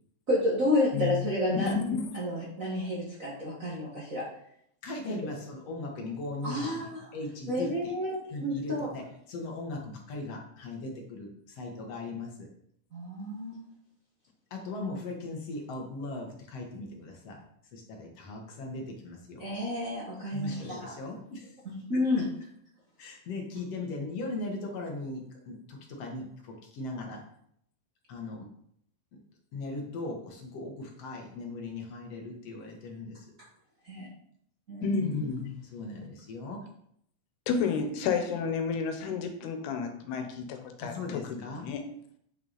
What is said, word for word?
これ ど, どうやったらそれがな、あの何ヘルツかって分かるのかしら。書いてあります。その音楽にごにエイチディー って入れるとね、その音楽ばっかりが、はい、出てくるサイトがあります。あ, あとはもう Frequency of Love って書いてみてください。そしたらたくさん出てきますよ。ええー、わかりました。面白いでしょ。うん。ね、聞いてみて、夜寝るところに時とかにこう聞きながらあの寝るとすごく深い眠りに入れるって言われてるんです。うん、そうなんですよ。特に最初の眠りのさんじゅっぷんかんは前聞いたことある。そうですか。ね。